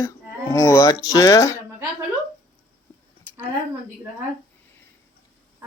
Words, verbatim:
હું વાત છે.